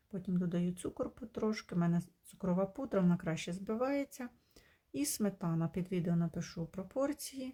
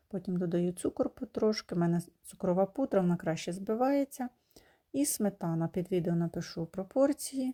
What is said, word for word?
Потім додаю цукор потрошки, у мене цукрова пудра, вона краще збивається. І сметана, під відео напишу пропорції.